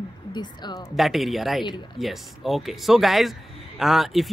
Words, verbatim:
this uh, that area, right? Area. Yes. Okay. So guys, uh, if you